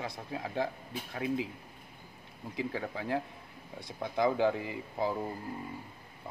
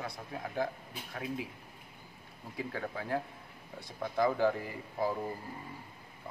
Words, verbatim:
Salah satunya ada di Karimbing. Mungkin kedepannya siapa tahu dari forum